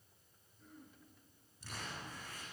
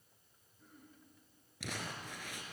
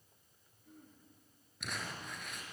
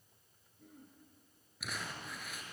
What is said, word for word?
(no speech)